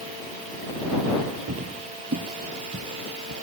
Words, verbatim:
(no speech)